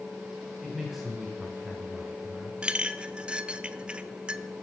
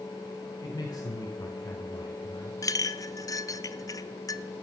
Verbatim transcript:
It makes a week of February, right?